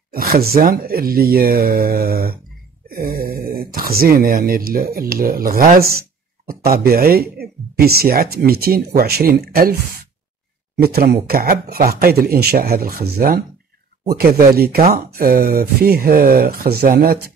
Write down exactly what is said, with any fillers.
الخزان اللي تخزين يعني الغاز الطبيعي بسعة مئتين وعشرين ألف متر مكعب، راه قيد الإنشاء هذا الخزان. وكذلك فيه خزانات